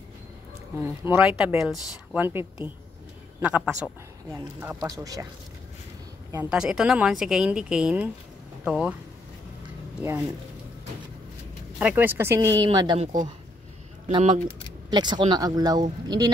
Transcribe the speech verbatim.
Hmm, Murayta bells, one fifty. Nakapaso. Yan, nakapaso siya. Yan, tapos ito naman si Candy Cane. Ito. Yan. Request kasi ni madam ko na mag-flex ako ng aglaw. Hindi